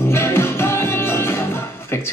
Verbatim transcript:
Perfect.